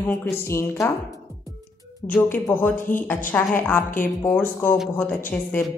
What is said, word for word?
हूँ क्रिस्टीन का, जो कि बहुत ही अच्छा है, आपके पोर्स को बहुत अच्छे से